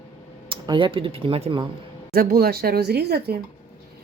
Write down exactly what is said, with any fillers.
А я піду піднімати маму. Забула ще розрізати.